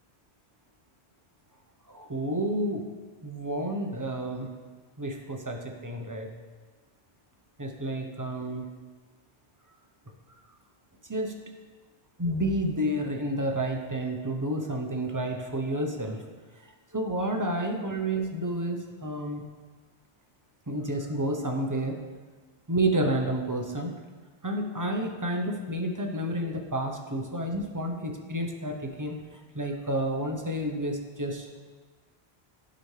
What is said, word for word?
Who won't uh, wish for such a thing, right? It's like um, just be there in the right time to do something right for yourself. So what I always do is um, just go somewhere, meet a random person, and I kind of made that memory in the past too. So I just want to experience that again. Like uh, once I was just